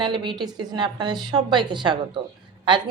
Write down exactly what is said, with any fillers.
চ্যানেলে বিউটিস কিচেনে আপনাদের সবাইকে স্বাগত। আজকে